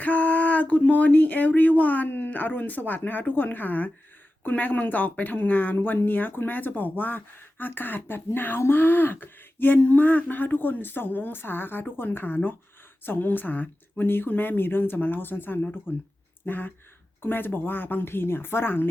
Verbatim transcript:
ค่ะ Good morning everyone อรุณสวัสดิ์นะคะทุกคนค่ะคุณแม่กำลังจะออกไปทำงานวันนี้คุณแม่จะบอกว่าอากาศแบบหนาวมากเย็นมากนะคะทุกคนสององศาค่ะทุกคนค่ะเนาะสององศาวันนี้คุณแม่มีเรื่องจะมาเล่าสั้นๆเนาะทุกคนนะคะคุณแม่จะบอกว่าบางทีเนี่ยฝรั่ง